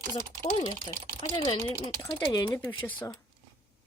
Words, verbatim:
закуповуєте? Хоча не, хоча не, не півчаса.